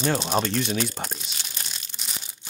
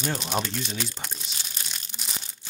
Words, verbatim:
No, I'll be using these puppies.